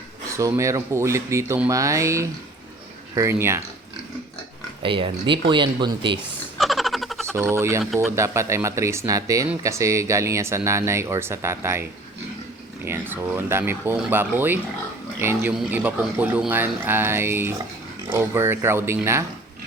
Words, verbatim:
So, meron po ulit ditong may hernia. Ayan, di po yan buntis. So, yan po dapat ay matrace natin kasi galing yan sa nanay or sa tatay. Ayan, so ang dami pong baboy. And yung iba pong kulungan ay overcrowding na.